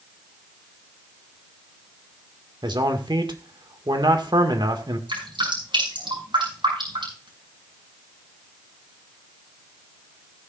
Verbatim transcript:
His own feet were not firm enough in